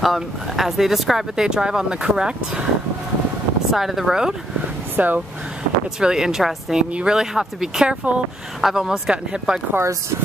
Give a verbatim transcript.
Um, as they describe it, they drive on the correct side of the road. So it's really interesting. You really have to be careful. I've almost gotten hit by cars